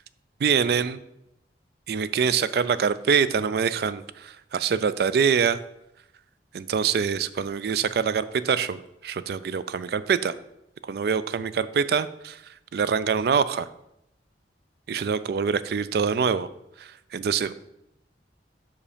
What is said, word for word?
Vienen y me quieren sacar la carpeta, no me dejan hacer la tarea. Entonces, cuando me quieren sacar la carpeta, yo, yo tengo que ir a buscar mi carpeta. Y cuando voy a buscar mi carpeta, le arrancan una hoja y yo tengo que volver a escribir todo de nuevo. Entonces,